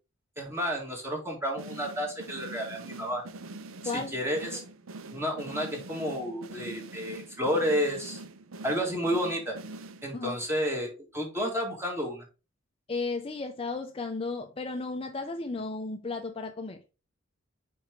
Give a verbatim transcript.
Es más, nosotros compramos una taza que le regalé a mi mamá. Si ¿Cuál? quieres, una, una que es como de, de flores, algo así muy bonita. Ajá. Entonces, tú, tú estabas buscando una. Eh, sí, estaba buscando, pero no una taza, sino un plato para comer.